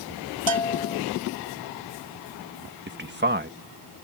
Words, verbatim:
fifty-five.